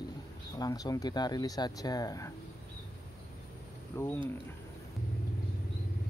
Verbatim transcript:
Langsung kita rilis saja. Lung.